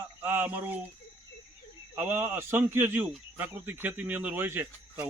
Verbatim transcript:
આ અમારું આવા અસંખ્ય જીવ પ્રાકૃતિક ખેતીની અંદર હોય છે.